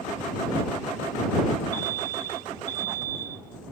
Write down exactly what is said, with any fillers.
(no speech)